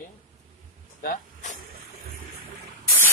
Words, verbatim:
Sudah.